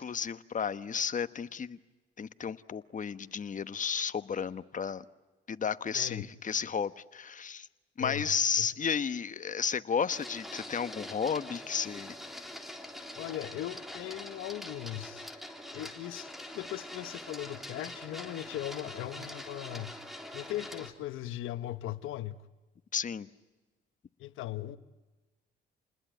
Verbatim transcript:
exclusivo para isso, é, tem que, tem que ter um pouco aí de dinheiro sobrando para lidar com esse, com esse hobby. Mas, é. e aí, você gosta de... Você tem algum hobby que você... Olha, eu tenho alguns. Eu, isso, depois que você falou do kart, realmente é uma... É uma não tem aquelas coisas de amor platônico? Sim. Então,